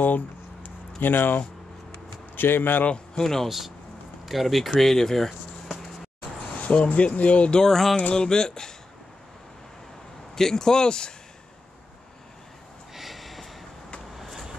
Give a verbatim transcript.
old, you know, J-metal, who knows? Got to be creative here. So I'm getting the old door hung a little bit. Getting close.